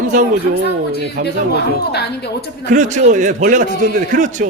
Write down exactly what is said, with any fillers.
감사한 거죠. 예, 감사한 거죠. 아무것도 아닌데 어차피 그렇죠. 예, 벌레가 드던데 그렇죠.